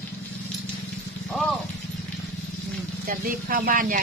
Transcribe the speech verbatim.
โอ้จะรีบเข้าบ้านยาย